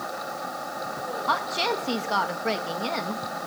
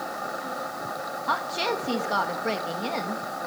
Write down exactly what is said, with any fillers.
Hot chance he's got of breaking in.